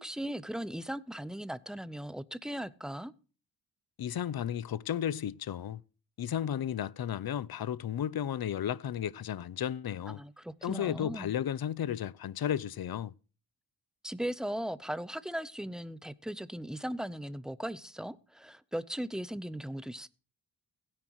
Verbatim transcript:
혹시 그런 이상 반응이 나타나면 어떻게 해야 할까? 이상 반응이 걱정될 수 있죠. 이상 반응이 나타나면 바로 동물병원에 연락하는 게 가장 안전해요. 아, 평소에도 그렇구나. 반려견 상태를 잘 관찰해 주세요. 집에서 바로 확인할 수 있는 대표적인 이상 반응에는 뭐가 있어? 며칠 뒤에 생기는 경우도 있어.